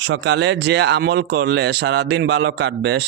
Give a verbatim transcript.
সকালে যে আমল করলে সারাদিন ভালো কাটবে